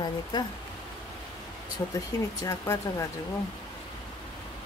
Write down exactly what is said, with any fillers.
하니까 저도 힘이 쫙 빠져가지고